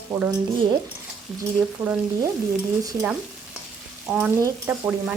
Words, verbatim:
ফোড়ন দিয়ে জিরে ফোড়ন দিয়ে দিয়ে দিয়েছিলাম অনেকটা পরিমাণ